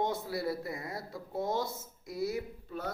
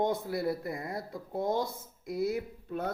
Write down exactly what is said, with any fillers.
cos ले लेते हैं तो कॉस ए प्लस